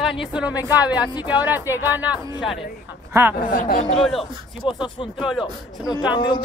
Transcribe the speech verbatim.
Y eso no me cabe, así que ahora te gana Jared. Ja. Si controlo, si vos sos un trolo, yo no cambio.